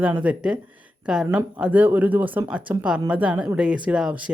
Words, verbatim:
അതാണ് തെറ്റ്. കാരണം അത് ഒരു ദിവസം അച്ഛൻ പറഞ്ഞതാണ് ഇവിടെ എ സിയുടെ ആവശ്യം.